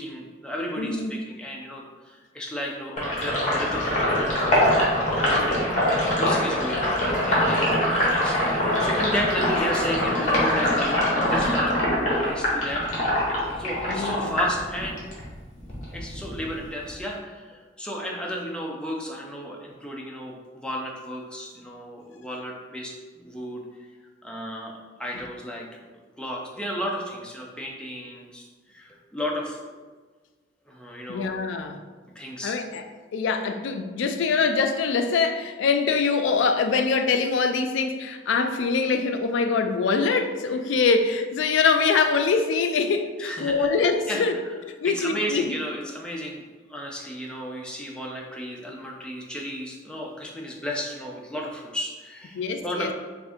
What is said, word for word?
speaking, you know, everybody is speaking, and you know, it's like, you know, uh, there are excuse me. So in that level, we are saying, you know, that the this one is to them. So it's so fast and it's so labor intense, yeah. So and other, you know, works I know, including, you know, walnut works, you know, walnut based wood uh, items like clocks. There are a lot of things, you know, paintings, lot of uh, you know Yeah. I mean, things. uh, yeah, to just to, you know, just to listen into you uh, when you're telling all these things, I'm feeling like, you know, oh my God, wallets. Okay, so you know, we have only seen wallets, Yeah, which it's amazing, you we, know, it's amazing. Honestly, you know, you see walnut trees, almond trees, cherries. You know, Kashmir is blessed, you know, with a lot of fruits. yes, lot of yes.